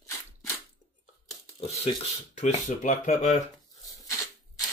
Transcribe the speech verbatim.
six twists of black pepper,